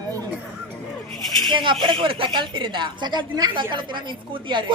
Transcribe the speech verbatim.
எங்க அப்பனுக்கு ஒரு சக்காலத்திருந்தா சக்காலத்தினா சக்காலத்தினா மீன்ஸ் கூத்தியாரு.